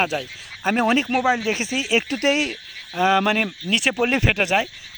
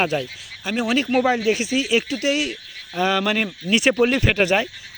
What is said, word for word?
যায়। আমি অনেক মোবাইল দেখেছি একটুতেই মানে নিচে পড়লেই ফেটে যায়,